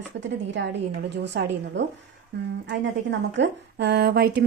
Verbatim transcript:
പുഷ്പത്തിൻ്റെ നീര് ആഡ് ചെയ്യുന്നുള്ളൂ, juice add ചെയ്യുന്നുള്ളൂ. അതിനകത്തേക്ക് നമുക്ക് വൈറ്റമിൻ